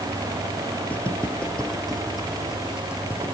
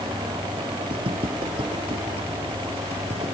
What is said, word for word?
(no speech)